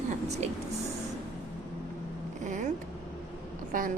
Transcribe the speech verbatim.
hands like this, and a band